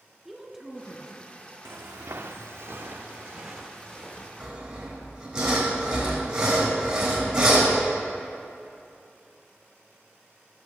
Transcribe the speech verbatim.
You told me.